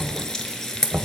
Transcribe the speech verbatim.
(no speech)